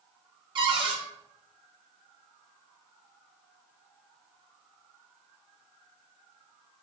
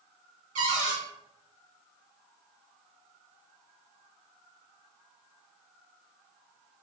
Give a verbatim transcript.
(no speech)